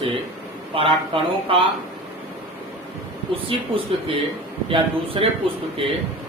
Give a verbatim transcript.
परागकणों का उसी पुष्प के या दूसरे पुष्प के